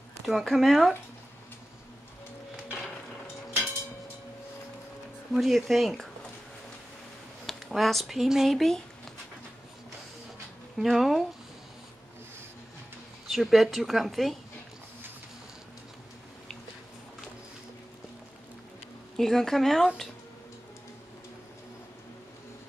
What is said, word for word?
Do you want to come out? What do you think? Last pee maybe? No? Is your bed too comfy? You gonna come out?